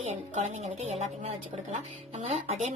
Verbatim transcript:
குழந்தைங்களுக்கு எல்லாத்துக்குமே வச்சு கொடுக்கலாம். நம்ம அதே